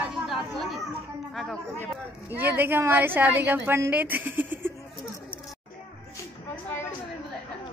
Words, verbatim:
ये देखिए हमारी शादी का पंडित।